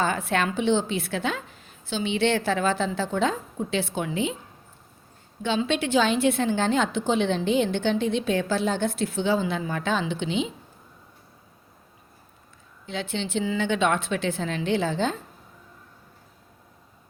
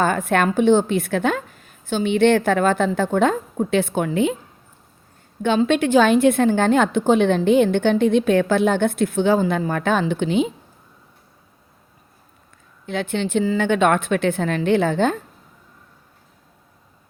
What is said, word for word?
Sample piece కదా, so మీరే తర్వాత అంతా కూడా కుట్టేసుకోండి. గమ్ పెట్టి జాయిన్ చేశాను కానీ అతుక్కోలేదండి, ఎందుకంటే ఇది పేపర్ లాగా స్టిఫ్గా ఉందన్నమాట. అందుకుని ఇలా చిన్న చిన్నగా డాట్స్ పెట్టేశానండి ఇలాగా.